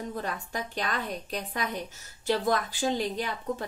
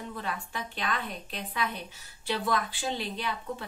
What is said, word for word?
वो रास्ता क्या है, कैसा है, जब वो एक्शन लेंगे आपको